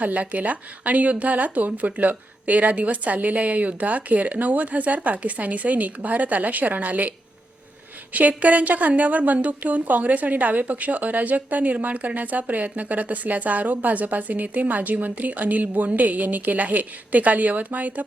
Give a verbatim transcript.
हल्ला केला आणि युद्धाला तोंड फुटलं. तेरा दिवस चाललेल्या या युद्धाअखेर नव्वद हजार पाकिस्तानी सैनिक भारताला शरण आले. शेतकऱ्यांच्या खांद्यावर बंदूक ठेवून काँग्रेस आणि डावे पक्ष अराजकता निर्माण करण्याचा प्रयत्न करत असल्याचा आरोप भाजपाचे नेते माजी मंत्री अनिल बोंडे यांनी केला आहे. ते काल यवतमाळ इथं